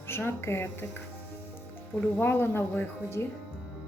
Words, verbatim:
жакетик, полювала на виході